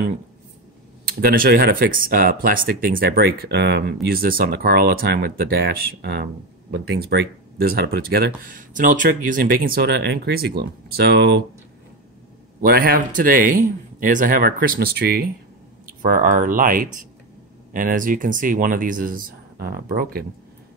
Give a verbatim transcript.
I'm going to show you how to fix uh, plastic things that break. Um, use this on the car all the time with the dash. Um, when things break, this is how to put it together. It's an old trick using baking soda and crazy glue. So what I have today is I have our Christmas tree for our light. And as you can see, one of these is uh, broken.